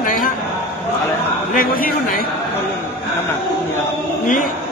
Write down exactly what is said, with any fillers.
ไหนฮะอะไรเล็งไปที่รุ่นไหนก็รุ่นน้ำหนักนี้